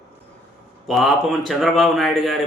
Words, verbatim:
పాపం చంద్రబాబు నాయుడు గారి